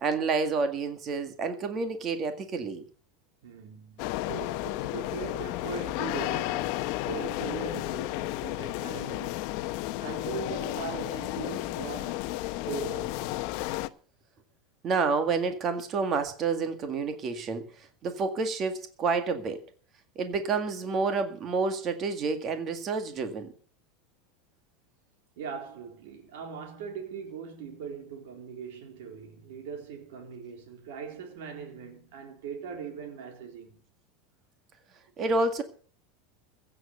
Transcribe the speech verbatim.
analyze audiences, and communicate ethically. Now, when it comes to a master's in communication, the focus shifts quite a bit. It becomes more more strategic and research driven. Yeah, absolutely. A master degree goes deeper into communication theory, leadership communication, crisis management, and data driven messaging. It also